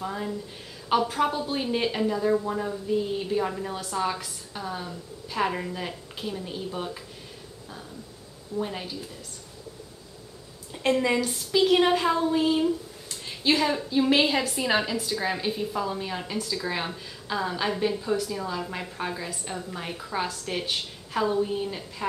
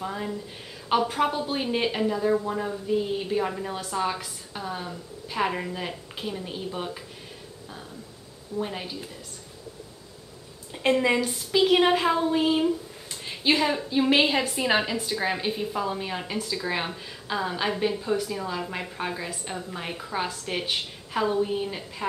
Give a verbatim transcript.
fun. I'll probably knit another one of the Beyond Vanilla Socks um, pattern that came in the ebook um, when I do this. And then speaking of Halloween, you have you may have seen on Instagram, if you follow me on Instagram, um, I've been posting a lot of my progress of my cross stitch Halloween pattern.